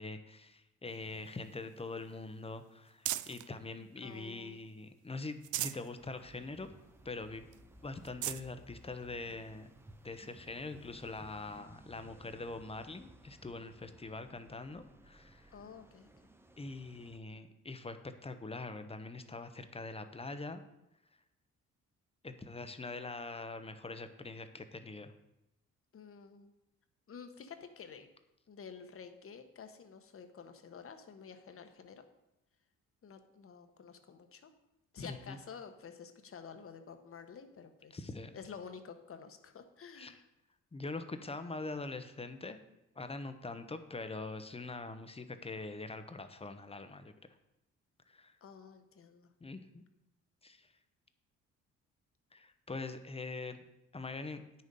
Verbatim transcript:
eh, gente de todo el mundo. Y también y vi, no sé si, si te gusta el género, pero vi bastantes artistas de, de ese género, incluso la, la mujer de Bob Marley estuvo en el festival cantando Oh, ok. y, y fue espectacular, porque también estaba cerca de la playa, entonces es una de las mejores experiencias que he tenido. Mm, mm, fíjate que de, del reggae casi no soy conocedora, soy muy ajena al género. No, no conozco mucho. Si Ujú. acaso, pues he escuchado algo de Bob Marley, pero pues Sí. es lo único que conozco. Yo lo escuchaba más de adolescente, ahora no tanto, pero es una música que llega al corazón, al alma, yo creo. Oh, entiendo. Ujú. Pues, eh, Amairani,